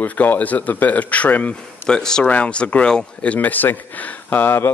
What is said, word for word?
we've got is that the bit of trim that surrounds the grille is missing, uh, but